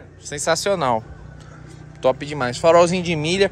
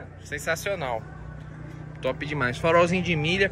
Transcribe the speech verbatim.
Sensacional. Top demais. Farolzinho de milha.